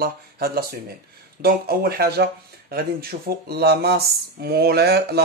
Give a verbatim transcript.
الله هاد لا سيمين. دونك اول حاجه غادي نشوفوا لا ماس مولير